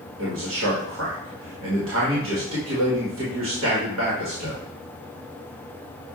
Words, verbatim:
There was a sharp crack, and the tiny gesticulating figure staggered back a step.